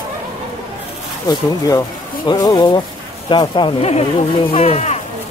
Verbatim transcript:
Ôi xuống nhiều. Ôi ôi ôi. Sao sao nữa? Lương lương lương.